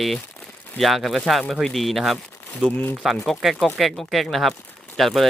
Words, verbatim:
ยางกันกระชากไม่ค่อยดีนะครับดุมสั่นก๊อกแก๊กก๊อกแก๊กก๊อกแก๊กนะครับจัดไปเลย